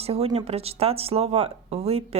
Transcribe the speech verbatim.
Сьогодні прочитати слово «випір».